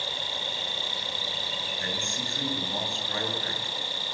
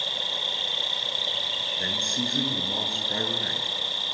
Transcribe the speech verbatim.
Then seizing the moss by the neck,